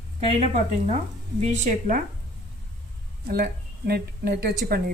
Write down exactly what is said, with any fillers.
கையில் பார்த்தீங்கன்னா வி ஷேப்பில் நல்ல நெட் நெட் வச்சு பண்ணி